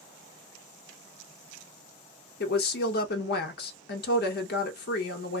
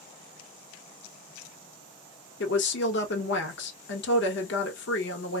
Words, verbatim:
It was sealed up in wax, and Toda had got it free on the way